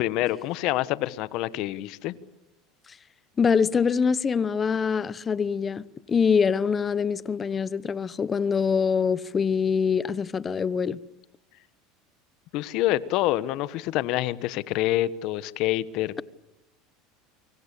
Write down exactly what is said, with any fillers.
Primero, ¿cómo se llama esta persona con la que viviste? Vale, esta persona se llamaba Jadilla y era una de mis compañeras de trabajo cuando fui azafata de vuelo. Tú has sido de todo, ¿no? ¿No fuiste también agente secreto, skater?